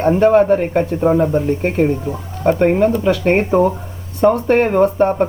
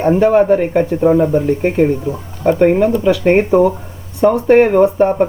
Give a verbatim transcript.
ಅಂದವಾದ ರೇಖಾಚಿತ್ರವನ್ನು ಬರಲಿಕ್ಕೆ ಕೇಳಿದ್ರು. ಅಥವಾ ಇನ್ನೊಂದು ಪ್ರಶ್ನೆ ಇತ್ತು, ಸಂಸ್ಥೆಯ ವ್ಯವಸ್ಥಾಪಕ